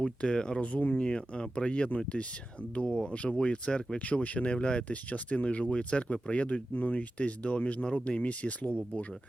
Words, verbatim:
Будьте розумні, приєднуйтесь до Живої Церкви. Якщо ви ще не являєтесь частиною Живої Церкви, приєднуйтесь до Міжнародної місії Слово Боже.